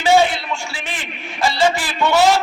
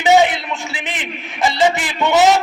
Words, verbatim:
دماء المسلمين التي تراد